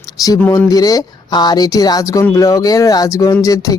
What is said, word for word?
শিব মন্দিরে। আর এটি রাজগঞ্জ ব্লকের রাজগঞ্জের থেকে